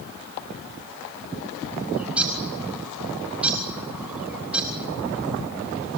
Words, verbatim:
(no speech)